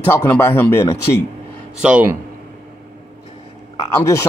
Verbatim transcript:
talking about him being a cheat. So I'm just